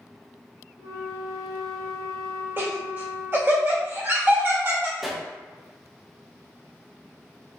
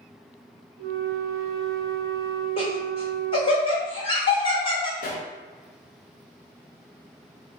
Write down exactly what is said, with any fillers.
(no speech)